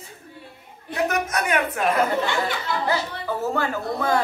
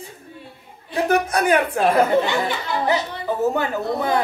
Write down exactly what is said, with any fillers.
Kentut ani arsa. Eh, umuman, umuman.